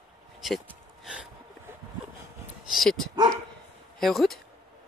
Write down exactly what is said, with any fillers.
Zit. Zit. Heel goed.